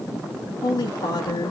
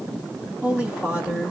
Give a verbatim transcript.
Holy Father,